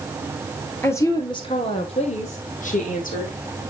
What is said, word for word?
"As you and Miss Carlyle please," she answered.